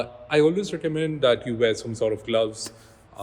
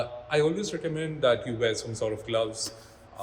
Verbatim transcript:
I always recommend that you wear some sort of gloves